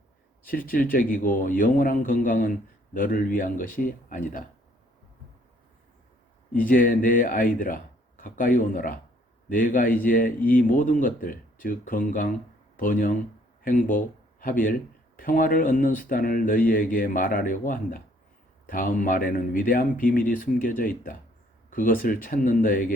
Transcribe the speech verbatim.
실질적이고 영원한 건강은 너를 위한 것이 아니다. 이제 내 아이들아 가까이 오너라. 내가 이제 이 모든 것들, 즉 건강, 번영, 행복, 합일, 평화를 얻는 수단을 너희에게 말하려고 한다. 다음 말에는 위대한 비밀이 숨겨져 있다. 그것을 찾는 너에게